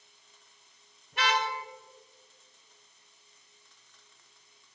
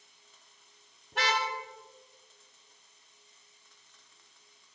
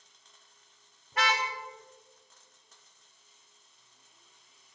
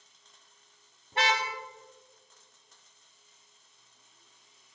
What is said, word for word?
(no speech)